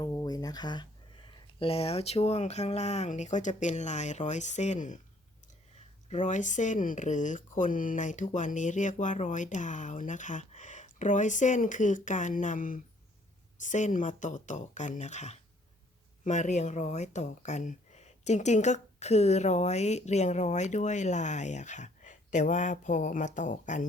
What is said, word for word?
โรยนะคะแล้วช่วงข้างล่างนี่ก็จะเป็นลายร้อยเส้นร้อยเส้นหรือคนในทุกวันนี้เรียกว่าร้อยดาวนะคะร้อยเส้นคือการนำเส้นมาต่อต่อกันนะคะมาเรียงร้อยต่อกันจริงๆก็คือร้อยเรียงร้อยด้วยลายอะค่ะแต่ว่าพอมาต่อกัน